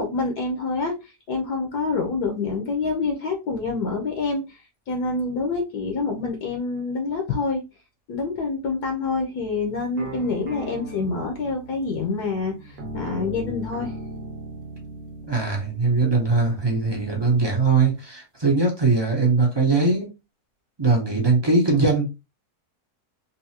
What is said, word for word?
một mình em thôi á, em không có rủ được những cái giáo viên khác cùng nhau mở với em, cho nên đối với chị có một mình em đứng lớp thôi, đứng trên trung tâm thôi, thì nên em nghĩ là em sẽ mở theo cái diện mà à, gia đình thôi. À, theo gia đình ha, thì thì đơn giản thôi. Thứ nhất thì à, em có giấy đề nghị đăng ký kinh doanh.